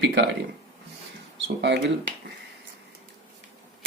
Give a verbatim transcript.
Picardium. So I will